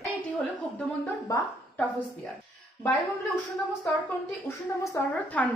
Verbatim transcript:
এটি হলো ক্ষুব্ধমণ্ডল বা ট্রপোস্ফিয়ার। বায়ুমণ্ডলের উষ্ণতম স্তর কোনটি? উষ্ণতম স্তর হলো থার্মোস্ফিয়ার।